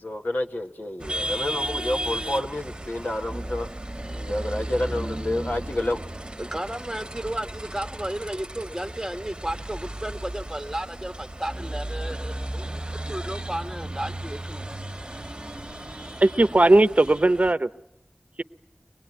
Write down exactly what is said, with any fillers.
So can I change? Remember we just for all music scene down on the I said I don't know I think a look. The Karam and Kiru are the Kappa, you took Yanti and you part of good friend, but a lot of them started to no fun and I keep one to go